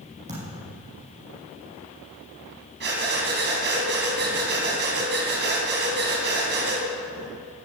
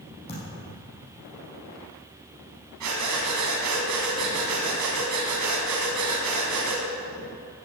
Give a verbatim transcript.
(no speech)